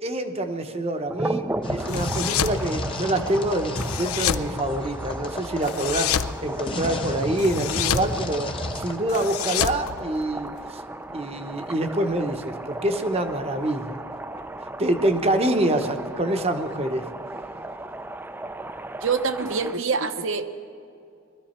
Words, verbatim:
es enternecedor. A mí es una película que yo las tengo dentro de mis favoritas. No sé si la podrás encontrar por ahí en algún lugar, pero sin duda búscala y, y, y después me dices, porque es una maravilla. Te, te encariñas con esas mujeres. Yo también vi hace